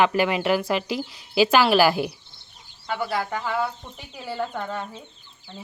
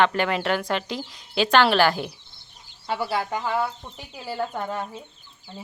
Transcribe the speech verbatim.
आपल्या मेंढरांसाठी हे चांगलं आहे। हा बघा आता हा कुट्टी केलेला चारा आहे आणि